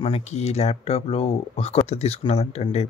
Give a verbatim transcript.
మనకి ల్యాప్టాప్లో కొత్త తీసుకున్నదంటండి